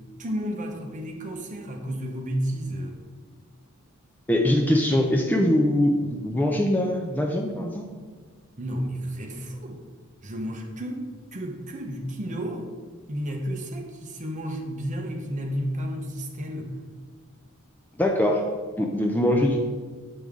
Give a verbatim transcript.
Tout le monde va attraper des cancers à cause de vos bêtises. Et j'ai une question. Est-ce que vous, vous mangez de la, de la viande par hasard? Non, mais vous êtes fou. Je mange que, que, que du quinoa. Il n'y a que ça qui se mange bien et qui n'abîme pas mon système. D'accord. Vous, vous mangez du